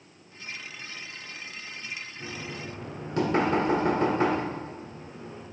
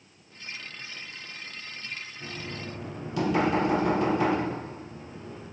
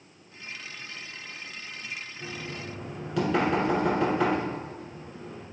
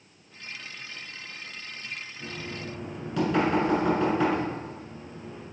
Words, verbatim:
(no speech)